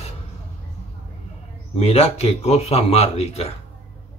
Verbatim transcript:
Mirad qué cosa más rica.